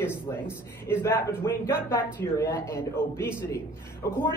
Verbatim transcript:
links is that between gut bacteria and obesity. According